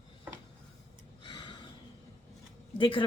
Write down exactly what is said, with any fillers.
Dekoratif